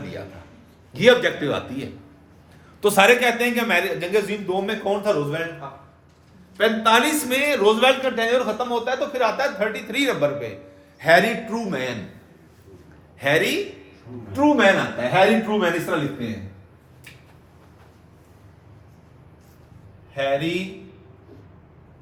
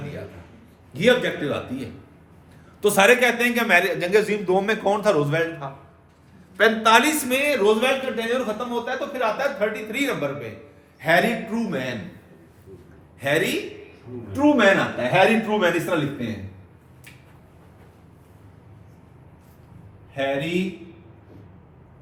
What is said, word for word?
दिया था। ये ऑब्जेक्टिव आती है। तो सारे कहते हैं कि जंग अज़ीम दो में कौन था? रूजवेल्ट था। पैंतालीस में रूजवेल्ट का टेन्योर खत्म होता है तो फिर आता है थर्टी थ्री नंबर पे हैरी ट्रूमैन। हैरी ट्रूमैन आता है। हैरी ट्रूमैन इस तरह लिखते हैं, हैरी